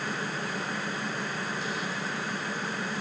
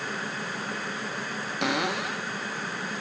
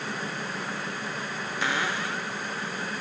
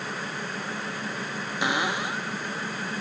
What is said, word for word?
(no speech)